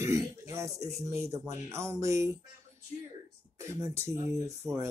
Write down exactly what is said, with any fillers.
Yes, it's me, the one and only, coming to you for